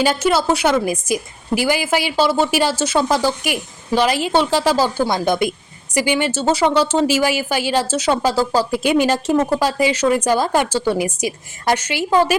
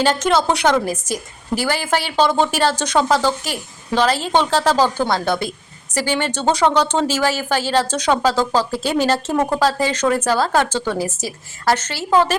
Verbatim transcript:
মীনাক্ষীর অপসারণ নিশ্চিত। ডিওয়াইএফআই এর পরবর্তী রাজ্য সম্পাদককে লড়াইয়ে কলকাতা বর্ধমান লবি। সিপিএম এর যুব সংগঠন ডিওয়াইএফআই এর রাজ্য সম্পাদক পদ থেকে মীনাক্ষী মুখোপাধ্যায়ের সরে যাওয়া কার্যত নিশ্চিত। আর সেই পদে